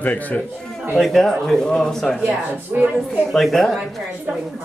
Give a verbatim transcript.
Fix it. Like that? Wait, oh, sorry. Yeah, we have the same. Like that? My parents